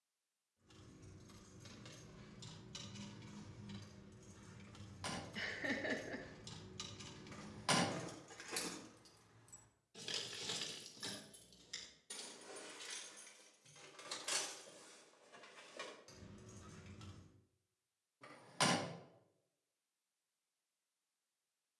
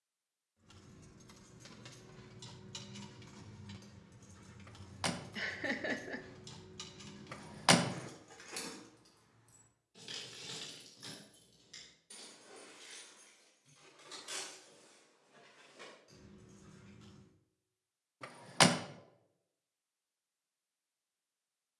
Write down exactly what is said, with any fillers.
(no speech)